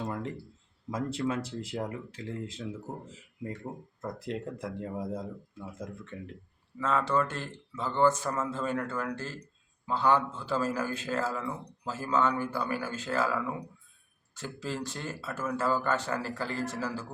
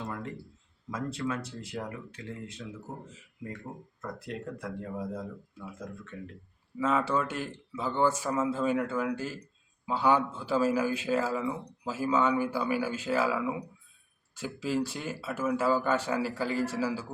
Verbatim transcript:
అండి మంచి మంచి విషయాలు తెలియజేసినందుకు మీకు ప్రత్యేక ధన్యవాదాలు నా తరఫుకండి. నాతోటి భగవత్ సంబంధమైనటువంటి మహాద్భుతమైన విషయాలను మహిమాన్వితమైన విషయాలను చెప్పించి అటువంటి అవకాశాన్ని కలిగించినందుకు